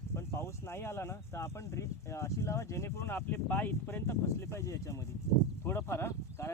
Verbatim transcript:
पण पाऊस नाही आला ना तर आपण ड्रीप अशी लावा जेणेकरून आपले पाय इथपर्यंत फसले पाहिजे याच्यामध्ये थोडंफार, हा कारण